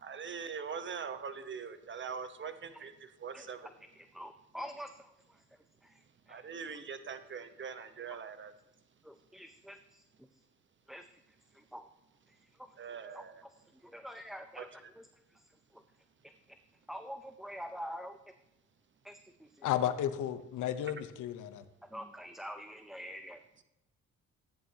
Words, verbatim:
It wasn't a holiday. I was working twenty-four seven. Almost. I didn't even get time to enjoy Nigeria like that. So please, let's, let's keep it simple. Uh, I won't go away. Ah, but if Nigeria is scary like that. I don't care. It's out in your area.